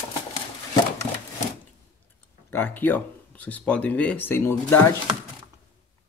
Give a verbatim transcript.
Tá aqui, ó. Vocês podem ver, sem novidade.